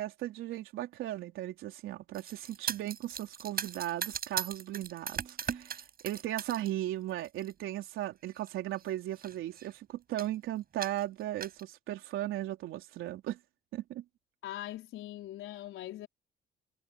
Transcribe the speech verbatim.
festa de gente bacana. Então ele diz assim, ó, para se sentir bem com seus convidados, carros blindados. Ele tem essa rima, ele tem essa, ele consegue na poesia fazer isso. Eu fico tão encantada, eu sou super fã, né? Já tô mostrando. Ai, sim, não, mas